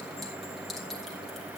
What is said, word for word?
(no speech)